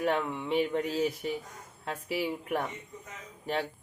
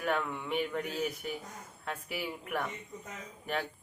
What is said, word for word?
মেয়ের বাড়ি এসে আজকেই উঠলাম। যাক